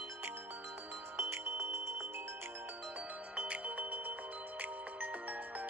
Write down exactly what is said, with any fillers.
(no speech)